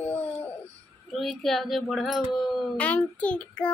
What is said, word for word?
रूही के आगे बढ़ाओ। आंटी को